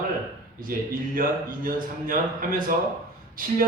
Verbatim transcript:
이제 일 년, 이 년, 삼 년 하면서 칠 년